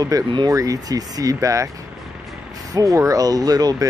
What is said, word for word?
A little bit more E T C back for a little bit